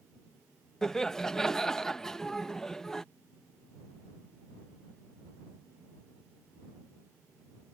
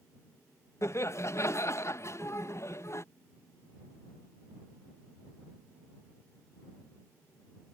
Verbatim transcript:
(no speech)